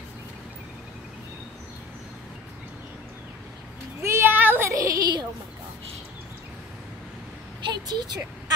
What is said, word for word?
Reality! Oh my gosh. Hey teacher,